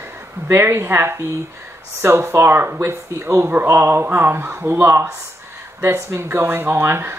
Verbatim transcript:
very happy so far with the overall um, loss that's been going on.